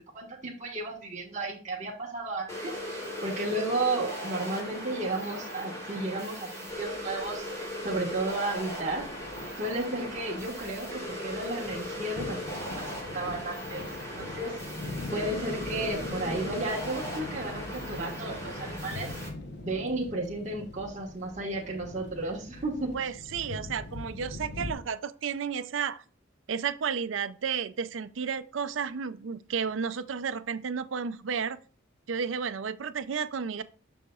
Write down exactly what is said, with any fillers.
¿Cuánto tiempo llevas viviendo ahí? ¿Te había pasado antes? Porque luego normalmente llegamos a, si llegamos a sitios nuevos, sobre todo a habitar, suele ser que yo creo que se queda la energía de las personas que estaban antes. Entonces puede ser que por ahí vaya algo así que agarraste tu gato. Los animales ven y presienten cosas más allá que nosotros. Pues sí, o sea, como yo sé que los gatos tienen esa... esa cualidad de, de sentir cosas que nosotros de repente no podemos ver, yo dije, bueno, voy protegida con mi gato,